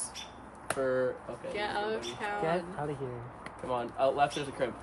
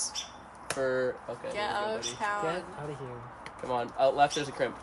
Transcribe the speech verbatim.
For okay. Get out of town. Get out of here. Come on. Out left there's a crimp.